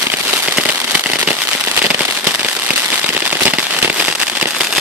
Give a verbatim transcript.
(no speech)